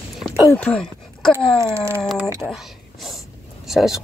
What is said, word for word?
Open. God. So it's